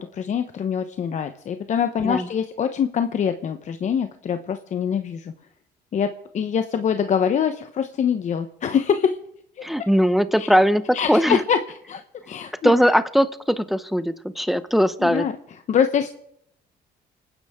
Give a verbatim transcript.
упражнение, которое мне очень нравится. И потом я поняла, Да. что есть очень конкретные упражнения, которые я просто ненавижу. И я и я с собой договорилась их просто не делать. Ну, это правильный подход. Кто за а кто кто тут осудит вообще? Кто заставит? Да, просто сь